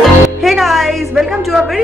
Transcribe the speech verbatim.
Hey guys, welcome to a very